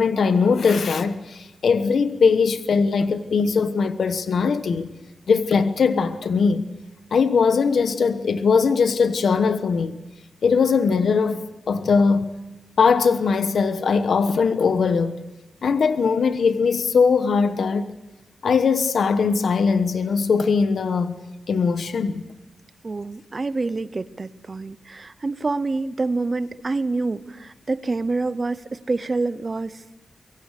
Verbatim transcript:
And I noticed that every page felt like a piece of my personality reflected back to me. I wasn't just a it wasn't just a journal for me. It was a mirror of, of the parts of myself I often overlooked. And that moment hit me so hard that I just sat in silence, you know, soaking in the emotion. Oh, I really get that point. And for me, the moment I knew the camera was special was